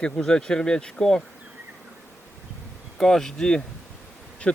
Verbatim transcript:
таких уже черв'ячках. Кожні